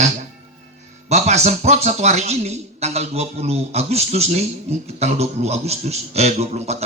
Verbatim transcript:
Bapak semprot satu hari ini tanggal dua puluh Agustus nih, mungkin tanggal dua puluh Agustus, eh dua puluh empat